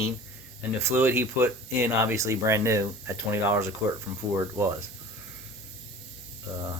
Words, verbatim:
And the fluid he put in, obviously brand new, at twenty dollars a quart from Ford was. Uh,